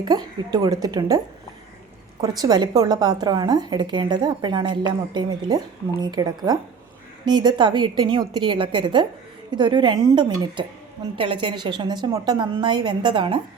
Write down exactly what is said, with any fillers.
ഒക്കെ ഇട്ട് കൊടുത്തിട്ടുണ്ട്. കുറച്ച് വലിപ്പമുള്ള പാത്രമാണ് എടുക്കേണ്ടത്, അപ്പോഴാണ് എല്ലാ മുട്ടയും ഇതിൽ മുങ്ങിക്കിടക്കുക. ഇനി ഇത് തവിയിട്ട് ഇനി ഒത്തിരി ഇളക്കരുത്. ഇതൊരു രണ്ട് മിനിറ്റ് ഒന്ന് തിളച്ചതിന് ശേഷം, എന്ന് വെച്ചാൽ മുട്ട നന്നായി വെന്തതാണ്,